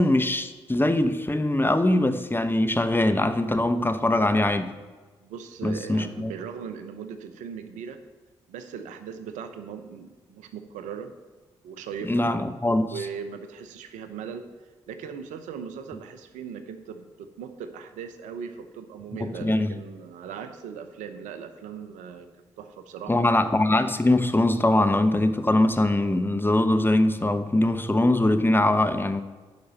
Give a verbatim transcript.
مش زي الفيلم قوي، بس يعني شغال، عارف انت لو ممكن اتفرج عليه عادي. بص، بس مش. آه، بالرغم من ان مدة الفيلم كبيرة، بس الاحداث بتاعته ما- مش متكررة لا وشيقة، لا خالص. وما بتحسش فيها بملل. لكن المسلسل المسلسل بحس فيه انك انت بتمط الاحداث قوي فبتبقى بص مملة، جامد. لكن على عكس الافلام، لا الافلام آه، كانت تحفة بصراحة. وعلى وعلى عكس جيم اوف ثرونز طبعا، لو انت جيت تقارن مثلا ذا لورد اوف ذا رينجز او جيم اوف ثرونز، والاتنين ع- يعني